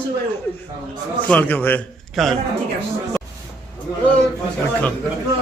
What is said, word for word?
Farkı be. Kan.